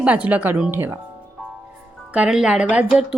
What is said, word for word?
बाजूला काढून ठेवा, कारण लाडवात जर